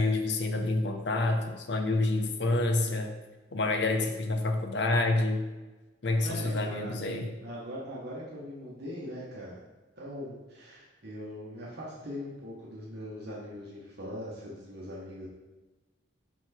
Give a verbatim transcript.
de você ainda tem contato? São amigos de infância? Uma galera que você fez na faculdade? Como é que são seus É, amigos aí? agora, agora que eu me mudei, né, cara? Então, eu me afastei um pouco dos meus amigos de infância, dos meus amigos